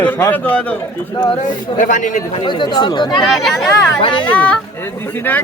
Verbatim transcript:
পানি নিতে পানি